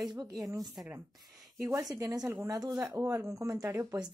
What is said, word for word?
Facebook y en Instagram. Igual si tienes alguna duda o algún comentario, pues